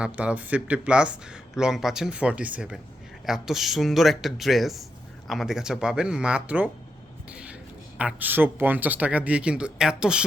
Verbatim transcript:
আপনারা fifty plus, long পাচ্ছেন forty seven. এত সুন্দর একটা ড্রেস আমাদের কাছে পাবেন মাত্র আটশো পঞ্চাশ টাকা দিয়ে, কিন্তু এত